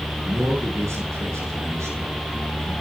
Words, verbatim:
more diverse and places.